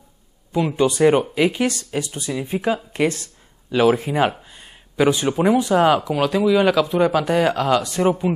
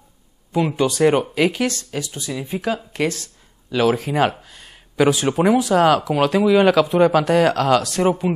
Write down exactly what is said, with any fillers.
punto cero x, esto significa que es la original. Pero si lo ponemos a, como lo tengo yo en la captura de pantalla, a cero punto